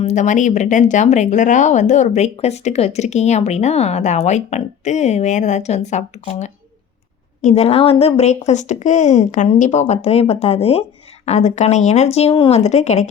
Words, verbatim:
இந்த மாதிரி bread and jam ரெகுலராக வந்து ஒரு பிரேக்ஃபாஸ்ட்டுக்கு வச்சுருக்கீங்க அப்படின்னா அதை அவாய்ட் பண்ணிட்டு வேறு ஏதாச்சும் வந்து சாப்பிட்டுக்கோங்க. இதெல்லாம் வந்து பிரேக்ஃபாஸ்ட்டுக்கு கண்டிப்பாக பத்தவே பத்தாது. அதுக்கான எனர்ஜியும் வந்துட்டு கிடைக்கும்.